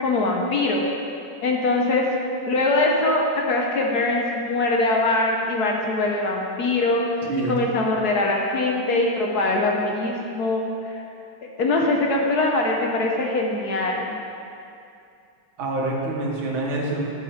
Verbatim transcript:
como vampiro. Entonces, luego de eso, ¿te acuerdas que Burns muerde a Bart y Bart se vuelve vampiro y Sí. comienza a morder a la gente y propaga el vampirismo? Eh, No sé, este capítulo me parece, me parece genial. Ahora que mencionas eso.